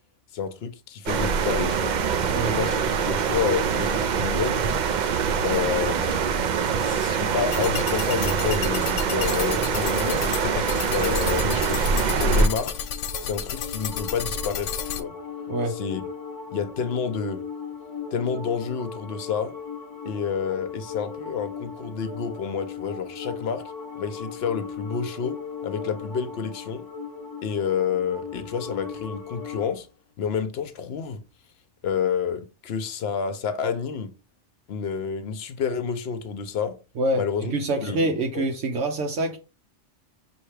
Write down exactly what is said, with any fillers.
C'est un truc qui fait partie de la c'est un truc qui ne peut pas disparaître, tu vois. Ouais. C'est, il y a tellement de, tellement d'enjeux autour de ça, et, euh, et c'est un peu un concours d'ego pour moi, tu vois. Genre chaque marque va essayer de faire le plus beau show avec la plus belle collection, et, euh, et tu vois, ça va créer une concurrence, mais en même temps, je trouve euh, que ça, ça anime une, une super émotion autour de ça. Ouais, et Malheureusement, que ça le, crée, et que c'est grâce à ça que